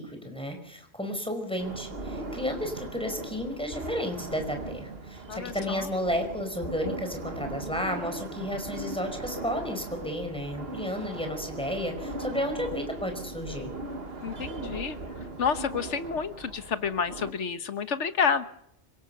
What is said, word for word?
líquido, né, como solvente, criando estruturas químicas diferentes das da Terra. Só que Olha também as só. moléculas orgânicas encontradas lá mostram que reações exóticas podem esconder, né, ampliando ali a nossa ideia sobre onde a vida pode surgir. Entendi. Nossa, gostei muito de saber mais sobre isso. Muito obrigada.